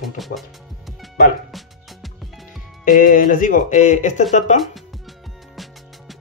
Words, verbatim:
punto cuatro. Vale. Eh, les digo, eh, esta etapa